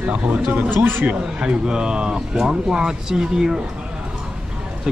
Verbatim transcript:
然后这个猪血，还有个黄瓜鸡丁。